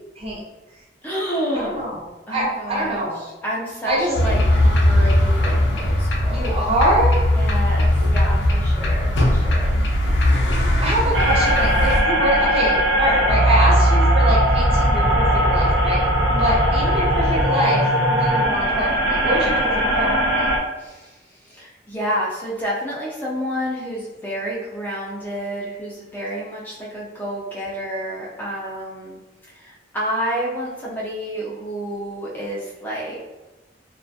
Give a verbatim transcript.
paint. I don't know. I, I don't know. I'm such I just, like brave with paint. You are? Yes, yeah, for sure, for sure. I have a question. Like, if you were, okay, alright, right, I asked you for like painting your perfect life, right? But in your perfect life, do you want a partner? Like, what is your perfect partner? Yeah, so definitely someone who's very grounded, who's very much like a go-getter. Um, I want somebody who is like